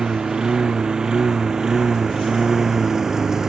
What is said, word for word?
(no speech)